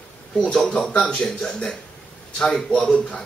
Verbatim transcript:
副总统当选人的参与博鳌论坛，